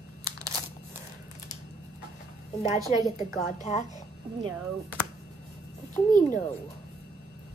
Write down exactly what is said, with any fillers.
Imagine I get the God Pack. No. What do you mean no?